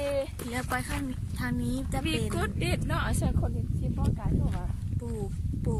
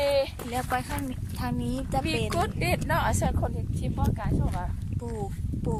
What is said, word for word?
แล้วไปข้างทางนี้จะเป็นมีกดเด็ดเนาะอาจารย์คนที่พ่อการเขาว่าปลูกปลูก